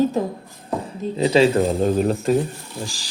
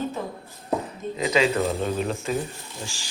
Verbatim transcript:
এটাই তো ভালো ওইগুলোর থেকে।